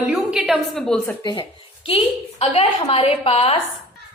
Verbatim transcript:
volume के terms में बोल सकते हैं कि अगर हमारे पास